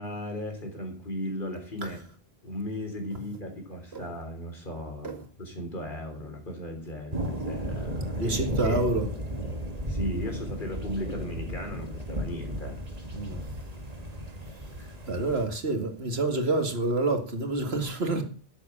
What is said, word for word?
stai tranquillo, alla fine un mese di vita ti costa, non so, ottocento euro, una cosa del genere. Cioè, duecento euro? Sì, io sono stato in Repubblica Dominicana, non costava niente. Allora sì, iniziamo a giocare sul lotto, andiamo a giocare sul lotto.